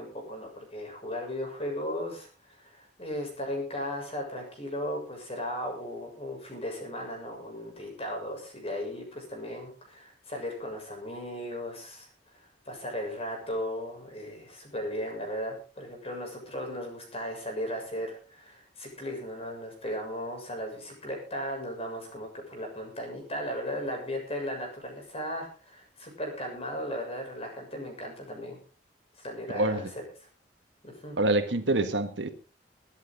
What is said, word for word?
un poco, ¿no? Porque jugar videojuegos, eh, estar en casa tranquilo, pues será un, un fin de semana, ¿no? Un día o dos. Y de ahí, pues también salir con los amigos, pasar el rato, eh, súper bien, la verdad. Por ejemplo, nosotros nos gusta salir a hacer ciclismo, ¿no? Nos pegamos a las bicicletas, nos vamos como que por la montañita. La verdad, el ambiente, la naturaleza, súper calmado, la verdad, relajante, me encanta también salir a Órale, hacer eso. Ujú. órale, qué interesante.